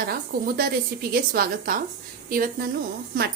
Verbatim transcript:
ಕುಮುದ ರೆಸಿಪಿಗೆ ಸ್ವಾಗತ. ಇವತ್ತು ನಾನು ಮಟನ್